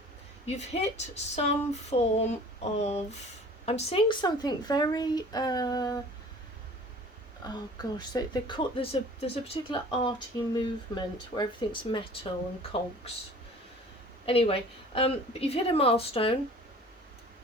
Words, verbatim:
You've hit some form of, I'm seeing something very, uh, oh gosh, they, they're called, there's a there's a particular arty movement where everything's metal and cogs. Anyway, um, but you've hit a milestone.